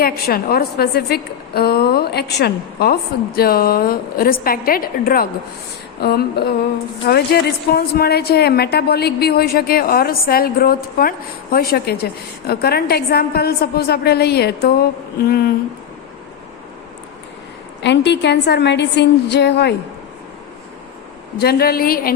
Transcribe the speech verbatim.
action or specific uh, action of the respected drug. હવે જે response મળે છે એ મેટાબોલિક બી હોઈ શકે ઓર સેલ ગ્રોથ પણ હોઈ શકે છે. કરંટ એક્ઝામ્પલ સપોઝ આપણે લઈએ તો એન્ટી કેન્સર મેડિસિન જે હોય જનરલી